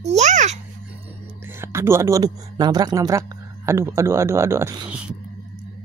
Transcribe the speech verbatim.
Iya. Aduh aduh aduh, nabrak nabrak. Aduh aduh aduh aduh aduh.